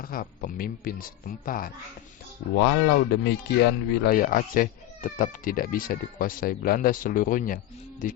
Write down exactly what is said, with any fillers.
para pemimpin setempat. Walau demikian, wilayah Aceh tetap tidak bisa dikuasai Belanda seluruhnya.